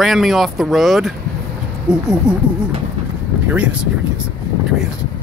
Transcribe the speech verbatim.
ran me off the road. Ooh, ooh, ooh, ooh, ooh. Here he is, here he is, here he is.